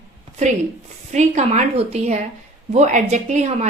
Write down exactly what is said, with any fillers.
free free command होती है वो एग्जैक्टली हमारे